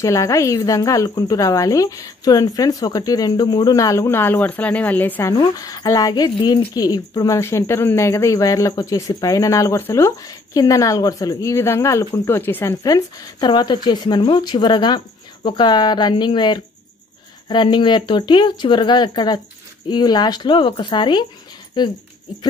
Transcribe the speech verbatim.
ఇలాగా ఈ విధంగా అల్లుకుంటూ రావాలి. చూడండి ఫ్రెండ్స్, ఒకటి రెండు మూడు నాలుగు నాలుగు వరుసలు అనేవి అల్లేసాను. అలాగే దీనికి ఇప్పుడు మన సెంటర్ ఉన్నాయి కదా, ఈ వైర్లకు వచ్చేసి పైన నాలుగు వరుసలు, కింద నాలుగు వరుసలు ఈ విధంగా అల్లుకుంటూ వచ్చేసాను ఫ్రెండ్స్. తర్వాత వచ్చేసి మనము చివరగా ఒక రన్నింగ్ వైర్ రన్నింగ్ వైర్ తోటి చివరగా ఇక్కడ ఈ లాస్ట్ లో ఒకసారి